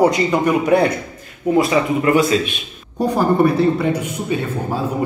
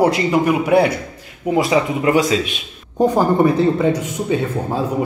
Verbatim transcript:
Voltinha então pelo prédio, vou mostrar tudo para vocês. Conforme eu comentei, o prédio super reformado, vou